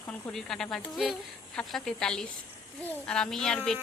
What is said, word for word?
এখন ঘড়ির কাঁটা বাজছে সাতটা তেতাল্লিশ আর আমি আর বেটি